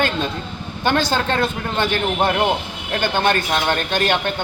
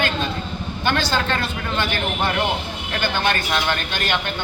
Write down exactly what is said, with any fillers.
જ નથી. તમે સરકારી હોસ્પિટલમાં જઈને ઊભા રહો એટલે તમારી સારવાર એ કરી આપે.